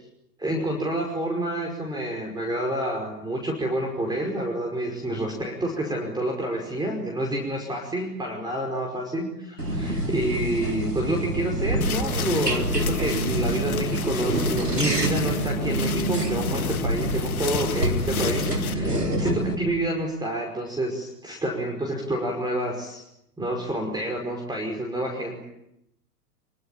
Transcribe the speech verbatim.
Encontró la forma, eso me, me agrada mucho, qué bueno por él, la verdad, mis, mis respetos que se aventó la travesía, no es, no es fácil, para nada, nada fácil, y pues lo que quiero hacer, ¿no? Pero siento que la vida en México, no, no, mi vida no está aquí en México, que amo este país, que amo todo lo que hay en este país, siento que aquí mi vida no está, entonces también pues explorar nuevas, nuevas fronteras, nuevos países, nueva gente.